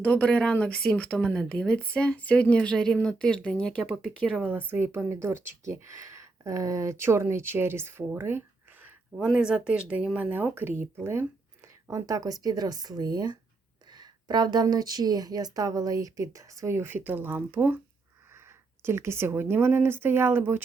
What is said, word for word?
Добрий ранок всім, хто мене дивиться. Сьогодні вже рівно тиждень, як я попікірувала свої помідорчики е, чорний черрі фори. Вони за тиждень у мене окріпли. Он так ось підросли. Правда, вночі я ставила їх під свою фітолампу. Тільки сьогодні вони не стояли, бо